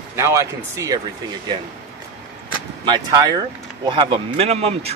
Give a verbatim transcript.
Now I can see everything again. My tire will have a minimum